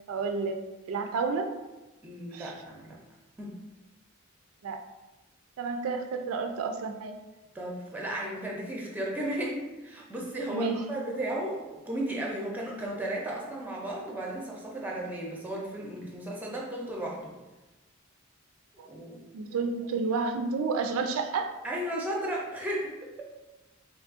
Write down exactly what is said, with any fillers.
اقول لك العتاولة. مم، لا لا. لا. طبعا كده اخترت لو قلت اصلا حاجة. طب لا عادي، كان اديتي اختيار كمان. بصي هو ماشي. البطل بتاعه كوميدي قوي، هو كانوا كانوا ثلاثة أصلا مع بعض وبعدين صفصفت على اتنين، بس هو الفيلم المسلسل ده بطولته لوحده. و... بطولته لوحده، اشغال شقة. أيوة شاطرة.